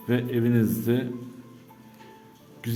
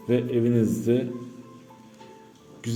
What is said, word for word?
ve evinizde